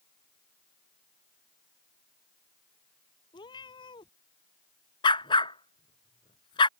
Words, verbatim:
(no speech)